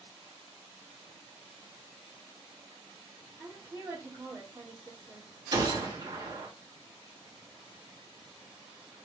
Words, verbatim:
I don't care what you call it, funny sister.